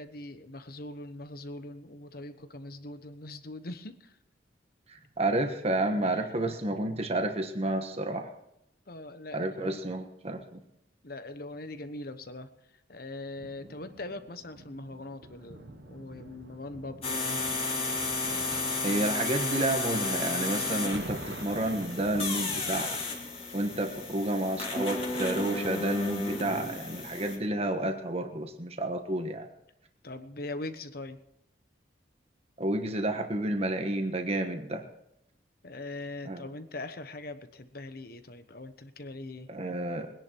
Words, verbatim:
الذي مخزول مخزول وطريقك مسدود مسدود. عارفها يا عم، عارفها بس ما كنتش عارف اسمها الصراحة. اه لا عارفها بس ما كنتش عارف اسمها. لا الأغنية دي جميلة بصراحة. آه، طب انت ايه رأيك مثلا في المهرجانات وال... ومروان بابلو والناس دي؟ هي الحاجات دي لها مودها، يعني مثلا وانت بتتمرن ده المود بتاعها، وانت في خروجه مع اصحابك في روشة ده المود بتاعها، يعني الحاجات دي لها اوقاتها برضه بس مش على طول يعني. طب يا ويجز طيب. ويجز ده حبيب الملايين، ده جامد ده. آه، طب انت آخر حاجة بتحبها ليه ايه طيب، او انت فاكرها ليه ايه؟ آه،